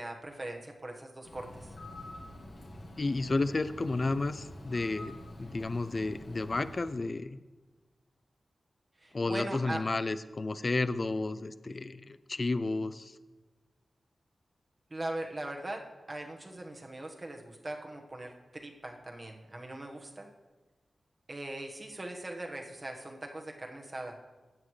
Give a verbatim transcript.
me da preferencia por esas dos cortes. Y, y suele ser como nada más de, digamos, de, de vacas, de o de bueno, otros animales, ah, como cerdos, este, chivos. La, la verdad, hay muchos de mis amigos que les gusta como poner tripa también. A mí no me gusta. Eh, y sí, suele ser de res, o sea, son tacos de carne asada.